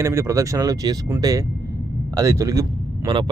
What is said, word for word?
ఎనిమిది ప్రదక్షిణలు చేసుకుంటే అది తొలగి మన